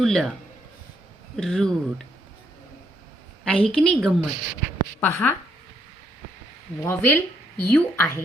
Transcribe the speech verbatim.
रुलं, rude. आहे की नाही गंमत? पहा, व्हॉवेल यू आहे.